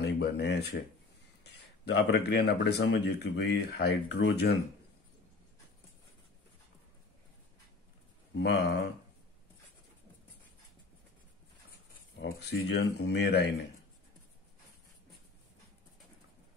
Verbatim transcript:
બને છે. તો આ પ્રક્રિયાને આપણે સમજીએ કે ભાઈ હાઇડ્રોજન માં ઓક્સિજન ઉમેરાઈને